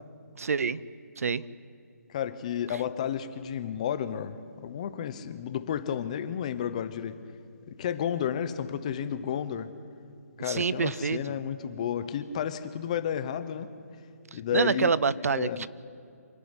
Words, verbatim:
Sei, sei. Cara, que a batalha, acho que de Moronor, alguma conhecida, do Portão Negro, não lembro agora direito. Que é Gondor, né? Eles estão protegendo Gondor. Cara, sim, aquela perfeito. Cena é muito boa. Que parece que tudo vai dar errado, né? E daí, não é naquela batalha é... que